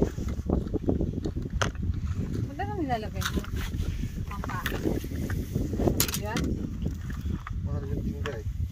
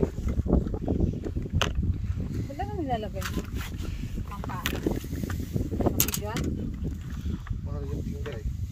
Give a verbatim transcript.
Beneran nilalagay mo? Pampain. Mabigat. Mahal yung tingga eh.